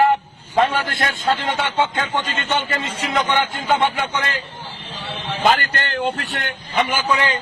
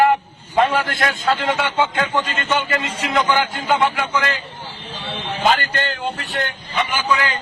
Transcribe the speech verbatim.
বাংলাদেশের স্বাধীনতার পক্ষের প্রতিটি দলকে নিশ্চিহ্ন করার চিন্তা ভাবনা করে বাড়িতে অফিসে হামলা করে